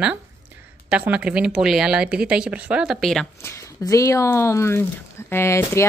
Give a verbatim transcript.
Να, τα έχουν ακριβήνει πολύ, αλλά επειδή τα είχε προσφορά τα πήρα. Δύο ε, τριάντα